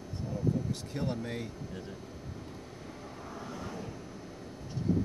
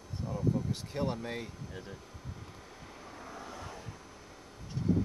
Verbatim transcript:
This autofocus killing me. Is it?